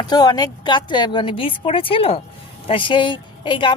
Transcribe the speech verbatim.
তো অনেক গাছ মানে বীজ পড়েছিল, তা সেই এই